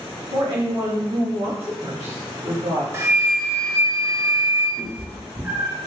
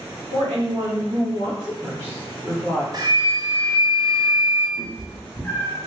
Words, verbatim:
or anyone who wants a purse with water.